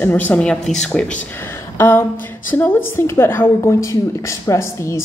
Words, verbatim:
and we're summing up these squares. Um, so now let's think about how we're going to express these